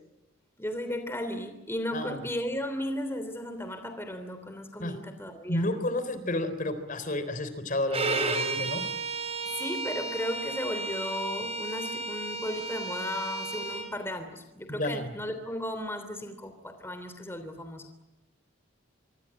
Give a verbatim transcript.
Yo soy de Cali y no con y Ah, he ido miles de veces a Santa Marta, pero no conozco Minca ah, no todavía. conoces, pero, pero has, oí- has escuchado hablar de ella seguro, ¿no? Sí, pero creo que se volvió una ci un pueblito de moda hace un un par de años. Yo creo que Ya. no le pongo más de cinco o cuatro años que se volvió famoso.